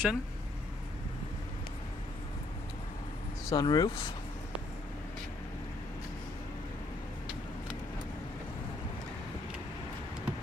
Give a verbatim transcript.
Sunroof.